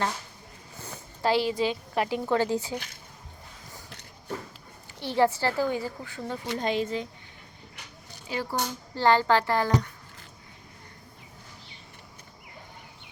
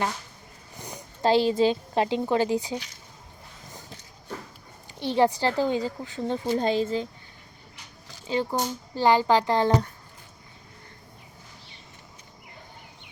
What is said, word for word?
না, তাই এই যে কাটিং করে দিচ্ছে। এই গাছটাতেও এই যে খুব সুন্দর ফুল হয়, এই যে এরকম লাল পাতাওয়ালা।